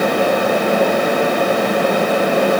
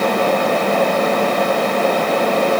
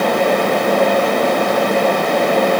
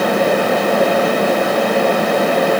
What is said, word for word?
(no speech)